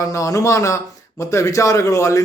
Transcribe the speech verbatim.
ಅನ್ನೋ ಅನುಮಾನ ಮತ್ತು ವಿಚಾರಗಳು ಅಲ್ಲಿ